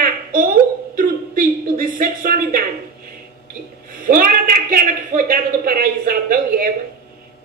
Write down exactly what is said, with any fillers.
outro tipo de sexualidade, que, fora daquela que foi dada no paraíso a Adão e Eva,